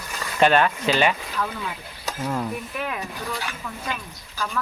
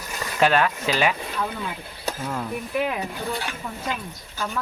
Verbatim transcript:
కదా చెల్లె? అవును మరి. తింటే రోజు కొంచెం